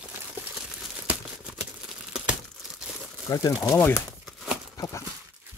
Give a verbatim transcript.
깔 때는 과감하게 팍팍.